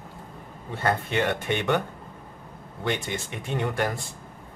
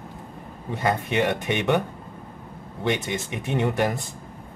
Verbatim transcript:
We have here a table. Weight is eighty newtons.